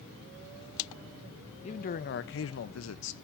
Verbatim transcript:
Even during our occasional visits